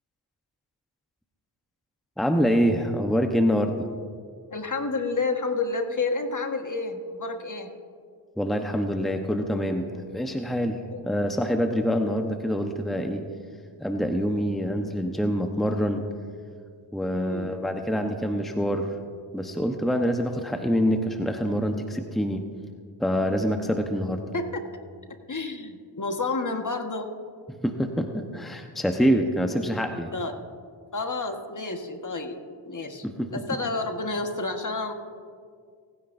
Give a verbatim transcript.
عاملة ايه؟ اخبارك ايه النهاردة؟ الحمد لله الحمد لله بخير. انت عامل ايه؟ اخبارك ايه؟ والله الحمد لله كله تمام ماشي الحال. آه صاحي بدري بقى النهاردة كده، قلت بقى ايه، أبدأ يومي أنزل الجيم أتمرن، مم. وبعد كده عندي كام مشوار. بس قلت بقى أنا لازم أخد حقي منك عشان آخر مرة أنت كسبتيني، فلازم أكسبك النهاردة. مصمم برضه. مش هسيبك، ما هسيبش حقي. طيب خلاص ماشي، طيب ماشي، بس انا ربنا يستر عشان انا